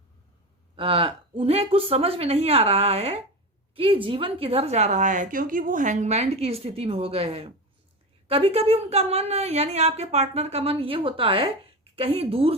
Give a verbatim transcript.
आ, उन्हें कुछ समझ में नहीं आ रहा है कि जीवन किधर जा रहा है, क्योंकि वो हैंगमैन की स्थिति में हो गए हैं। कभी कभी उनका मन, यानी आपके पार्टनर का मन ये होता है कि कहीं दूर